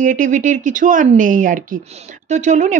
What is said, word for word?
ক্রিয়েটিভিটির কিছু আর নেই আর কি। তো চলুন